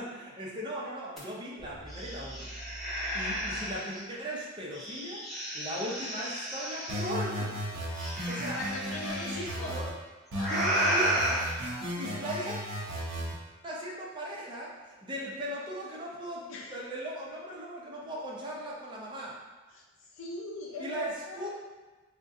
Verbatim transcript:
Este, no, no, no, yo vi la primera y la última. Y, y si la primera es pedofilia, la última es todavía peor. O sea, es hijo. Y la hija está siendo pareja del pelotudo que no pudo, el lobo, el hombre lobo que no pudo poncharla con la mamá. Sí. Y la escucha.